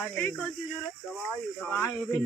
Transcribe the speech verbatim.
दवाई